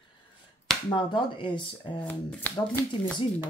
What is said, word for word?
Maar dat is, um, dat liet hij me zien.